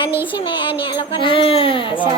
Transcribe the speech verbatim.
อันนี้ใช่ไหมอันเนี้ยเราก็นับ